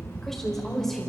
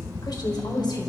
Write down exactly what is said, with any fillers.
Christians always feel